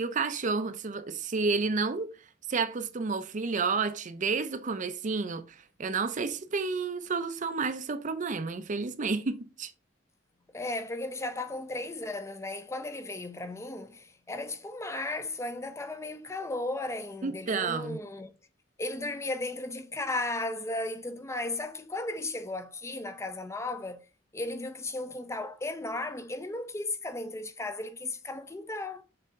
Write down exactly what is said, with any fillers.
E o cachorro, se, vo- se ele não se acostumou filhote desde o comecinho, eu não sei se tem solução mais o seu problema, infelizmente. É, porque ele já tá com três anos, né? E quando ele veio pra mim, era tipo março, ainda tava meio calor ainda. Ele Então, não. Ele dormia dentro de casa e tudo mais. Só que quando ele chegou aqui na casa nova, e ele viu que tinha um quintal enorme, ele não quis ficar dentro de casa, ele quis ficar no quintal.